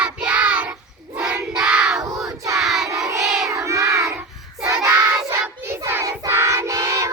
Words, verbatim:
प्यारा, झंडा ऊंचा रहे हमारा, सदा शक्ति सरसाने